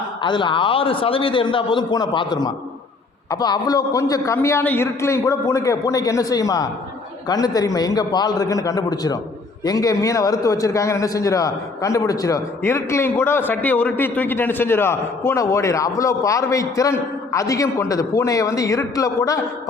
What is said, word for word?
அதில் ஆறு சதவீதம் இருந்தால் போதும் பூனை பார்த்துருமா. அப்போ அவ்வளோ கொஞ்சம் கம்மியான இருட்டிலையும் கூட பூனைக்கு பூனைக்கு என்ன செய்யுமா, கண்ணு தெரியுமா, எங்கே பால் இருக்குன்னு கண்டுபிடிச்சிடும், எங்கே மீனை வறுத்து வச்சுருக்காங்கன்னு என்ன செஞ்சிடும், கண்டுபிடிச்சிடும். இருட்டிலையும் கூட சட்டியை உருட்டி தூக்கிட்டு என்ன செஞ்சிடும், பூனை ஓடிடும். அவ்வளோ பார்வை திறன் அதிகம் கொண்டது. பூனையை வந்து இருட்டில் கூட